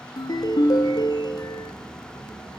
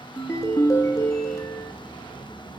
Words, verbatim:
(no speech)